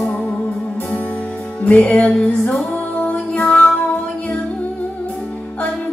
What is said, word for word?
miệng ru nhau những ân